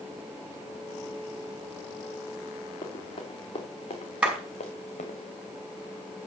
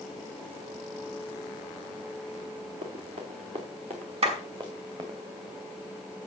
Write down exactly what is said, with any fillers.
(no speech)